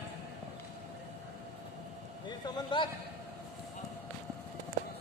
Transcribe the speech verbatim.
Need someone back?